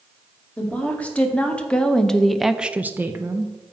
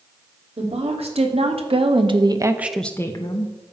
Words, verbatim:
The box did not go into the extra stateroom.